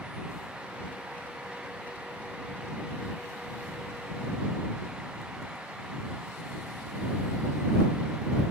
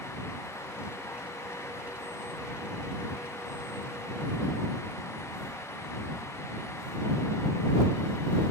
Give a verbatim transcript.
(no speech)